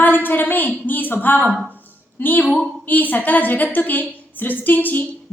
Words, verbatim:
పాలించడమే నీ స్వభావం. నీవు ఈ సకల జగత్తుకి సృష్టించి